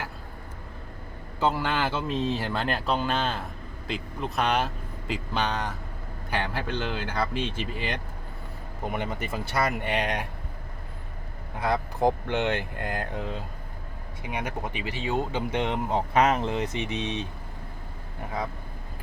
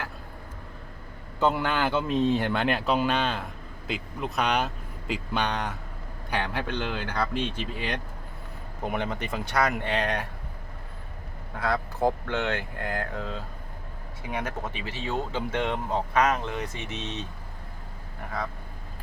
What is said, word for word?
กล้องหน้าก็มีเห็นไหมเนี่ยกล้องหน้าติดลูกค้าติดมาแถมให้ไปเลยนะครับนี่ จี พี เอส พวงมาลัยมัลติฟังก์ชันแอร์นะครับครบเลยแอร์เออใช้งานได้ปกติวิทยุเดิมๆออกข้างเลย ซี ดี นะครับ